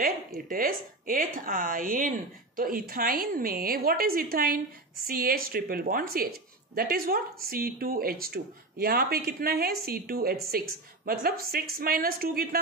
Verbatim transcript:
it is ethine. तो ethyne में what is ethyne? C H triple bond C H. That is what? C two H two. यहाँ पे कितना है? C two H six. मतलब six minus two कितना